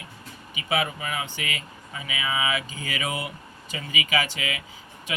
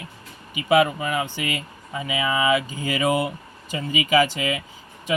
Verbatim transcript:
ટીપારું પણ આવશે અને આ ઘેરો ચંદ્રિકા છે.